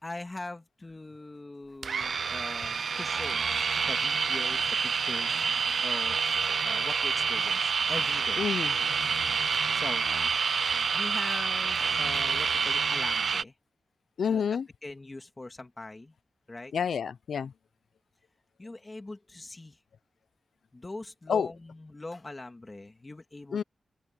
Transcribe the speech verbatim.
I have to uh, to show the videos, the pictures of uh, what we experience every day. Mm. So we have uh, what we call it alambre uh, that Mm-hmm. we can use for sampay, right? Yeah, yeah, yeah. You were able to see those Oh, long long alambre. You were able mm,